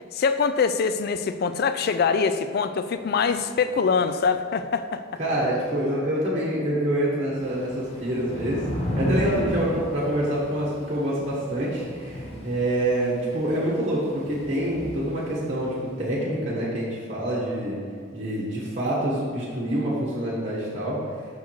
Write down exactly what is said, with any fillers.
Se acontecesse nesse ponto, será que chegaria a esse ponto? Eu fico mais especulando, sabe? Cara, tipo, eu, eu também eu, eu entro nessa, nessas piras às vezes. É até legal pra conversar com um assunto que eu gosto bastante. É, tipo, é muito louco, porque tem toda uma questão tipo, técnica, né, que a gente fala de, de, de fato substituir uma funcionalidade e tal.